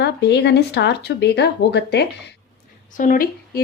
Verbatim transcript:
ಬೇಗನೆ ಸ್ಟಾರ್ಚು ಬೇಗ ಹೋಗುತ್ತೆ. ಸೊ ನೋಡಿ ಈ